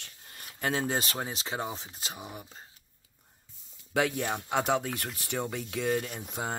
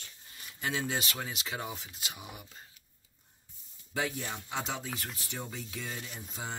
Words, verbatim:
And then this one is cut off at the top. But yeah, I thought these would still be good and fun.